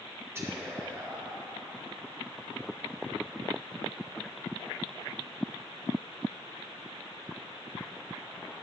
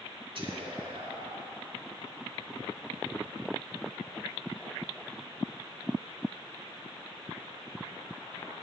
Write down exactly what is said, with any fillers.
Der